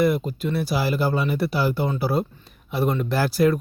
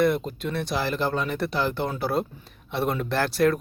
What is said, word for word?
కూర్చొని చాయల కాపలాన్ని అయితే తాగుతూ ఉంటారు. అదిగోండి బ్యాక్ సైడ్